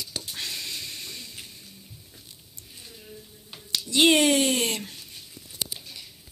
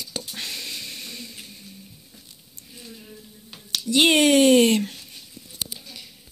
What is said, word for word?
イエーイ。